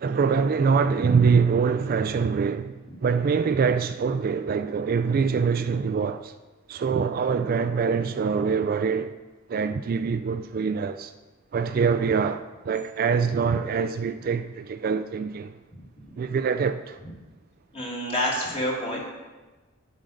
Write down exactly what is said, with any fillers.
Uh, probably not in the old fashioned way, but maybe that's okay. Like uh, every generation evolves. So our grandparents uh, were worried that T V would ruin us. But here we are. Like as long as we take critical thinking, we will adapt. Mm, that's fair point.